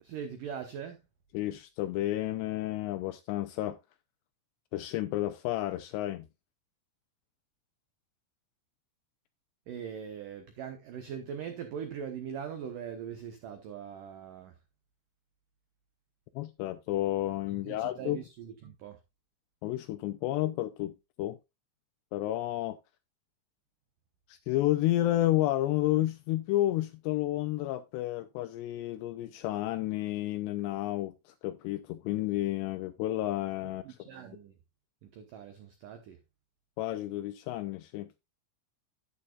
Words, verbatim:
Sì, ti piace? Sì, sto bene, abbastanza, c'è sempre da fare, sai. E perché an- recentemente, poi prima di Milano, dove, dove sei stato? A... Sono stato in In che città hai viaggio, vissuto un po'? ho vissuto un po' dappertutto, però se ti devo dire, guarda, uno dove ho vissuto di più, ho vissuto a Londra per quasi dodici anni, in and out, capito? Quindi anche quella è dodici stata anni in totale sono stati. quasi dodici anni, sì.